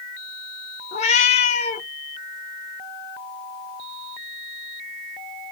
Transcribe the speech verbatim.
(no speech)